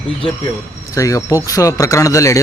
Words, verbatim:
BJP ಅವರು. So ಈಗ POCSO ಪ್ರಕರಣದಲ್ಲಿ